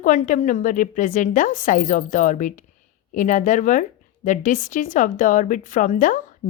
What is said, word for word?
quantum number represents the size of the orbit. In other words, the distance of the orbit from the